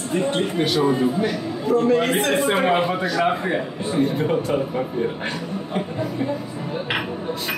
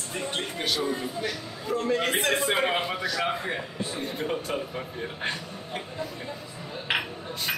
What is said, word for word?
Ti klikneš ovo dugme, pojavite se moja fotografija i do toga papira.